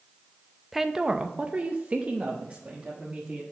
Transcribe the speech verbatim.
Pandora, what are you thinking of? exclaimed Epimetheus.